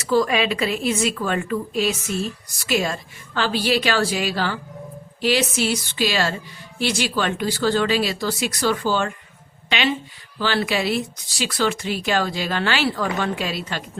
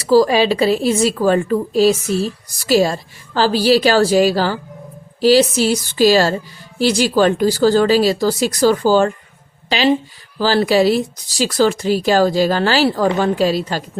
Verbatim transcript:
को ऐड करें is equal to A C square. अब ये क्या हो जाएगा, ए सी स्क्वायर इज इक्वल टू, इसको जोड़ेंगे तो सिक्स और four ten, one carry, six और थ्री क्या हो जाएगा नाइन, और वन कैरी था कितना